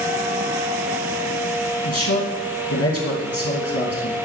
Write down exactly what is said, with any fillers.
And schon die Welt wird ins Zurücklassen.